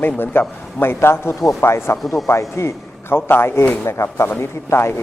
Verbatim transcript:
ไม่เหมือนกับไมตะทั่วๆไปสัตว์ทั่วๆไปที่เขาตายเองนะครับสัตว์เหล่านี้ที่ตายเอง